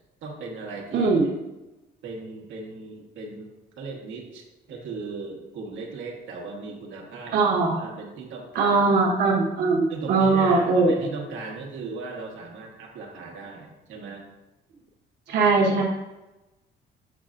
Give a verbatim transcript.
ต้องเป็นอะไรที่เป็นเป็นเป็นเขาเรียก niche ก็คือกลุ่มเล็กๆแต่ว่ามีคุณภาพเป็นที่ต้องการซึ่งตรงนี้นะก็เป็นที่ต้องการก็คือว่าเราสามารถอัพราคาได้ใช่ไหมใช่ใช่